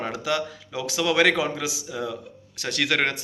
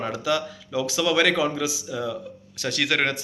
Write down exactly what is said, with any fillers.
അടുത്ത ലോക്സഭ വരെ കോൺഗ്രസ് ശശി തരൂരിനെ